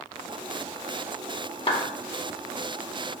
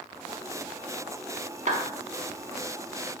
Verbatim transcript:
(no speech)